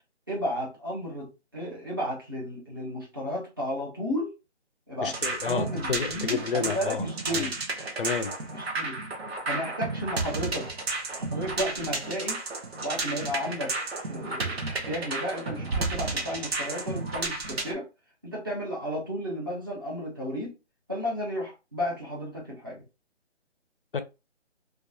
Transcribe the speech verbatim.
ابعت أمر آآ ابعت لل للمشتريات على طول، ابعت اشت آه، اعمل ت تجيب لنا خلي بالك آه، إمم، اشتري، تمام. اشتري، فما يحتاجش إن حضرتك حضرتك وقت ما هتلاقي وقت ما يبقى عندك آآ احتياج لده أنت مش محتاج تبعت لبتاع المشتريات ولا بتخلّص التركيبة، أنت بتعمل على طول للمخزن أمر توريد، فالمخزن يروح باعت لحضرتك الحاجة. ت